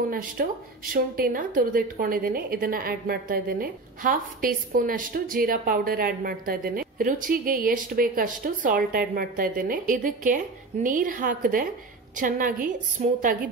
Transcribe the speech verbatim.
ಅಷ್ಟು ಶುಂಠಿನ ತುರಿದಿಟ್ಕೊಂಡಿದ್ದೀನಿ, ಇದನ್ನ ಆಡ್ ಮಾಡ್ತಾ ಇದ್ದೇನೆ. ಹಾಫ್ ಟೀ ಸ್ಪೂನ್ ಅಷ್ಟು ಜೀರಾ ಪೌಡರ್ ಆಡ್ ಮಾಡ್ತಾ ಇದ್ದೇನೆ. ರುಚಿಗೆ ಎಷ್ಟು ಬೇಕಷ್ಟು ಸಾಲ್ಟ್ ಆಡ್ ಮಾಡ್ತಾ ಇದ್ದೇನೆ. ಇದಕ್ಕೆ ನೀರ್ ಹಾಕದೆ ಚೆನ್ನಾಗಿ ಸ್ಮೂತ್ ಆಗಿ